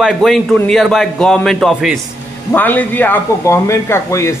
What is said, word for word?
by going to nearby government office. मान लीजिए आपको गवर्नमेंट का कोई